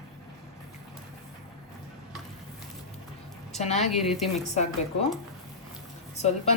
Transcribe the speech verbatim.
ಚೆನ್ನಾಗಿ ಈ ರೀತಿ ಮಿಕ್ಸ್ ಆಗಬೇಕು. ಸ್ವಲ್ಪ